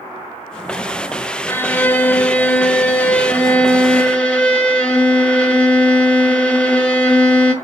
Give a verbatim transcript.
(no speech)